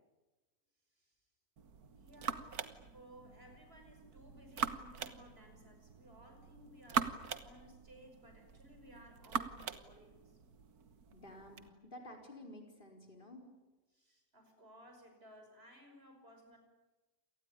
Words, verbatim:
Yeah, oh, everyone is too busy thinking about themselves. We all think we are on stage, but actually, we are all in the audience. Damn, that actually makes sense, you know. Of course, it does. I am your personal